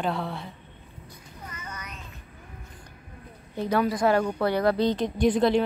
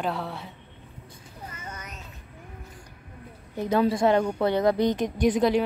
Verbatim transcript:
रहा है। एकदम से सारा गुप्त हो जाएगा। अभी जिस गली में